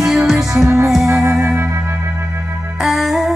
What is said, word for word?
You wish you never